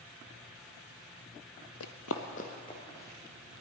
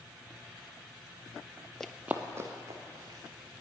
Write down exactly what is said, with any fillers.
(no speech)